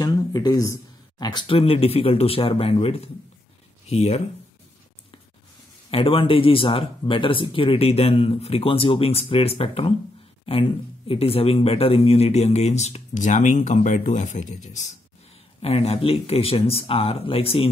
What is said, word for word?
it is extremely difficult to share bandwidth here. Advantages are better security than frequency hopping spread spectrum, and it is having better immunity against jamming compared to F H H S. And applications are like say